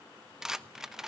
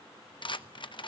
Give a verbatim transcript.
(no speech)